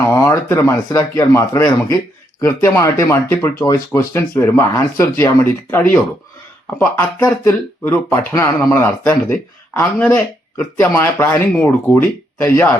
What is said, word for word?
ആഴത്തിൽ മനസ്സിലാക്കിയാൽ മാത്രമേ നമുക്ക് കൃത്യമായിട്ട് മൾട്ടിപ്പിൾ ചോയ്സ് ക്വസ്റ്റ്യൻസ് വരുമ്പോൾ ആൻസർ ചെയ്യാൻ വേണ്ടിയിട്ട് കഴിയുള്ളൂ. അപ്പോൾ അത്തരത്തിൽ ഒരു പഠനമാണ് നമ്മൾ നടത്തേണ്ടത്. അങ്ങനെ കൃത്യമായ പ്ലാനിങ്ങോട് കൂടി തയ്യാർ